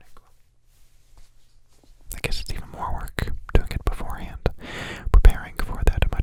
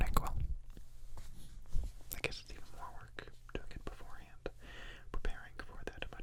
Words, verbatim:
well, I guess it's even more work doing it beforehand, preparing for that much